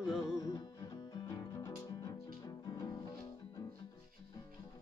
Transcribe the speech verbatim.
road.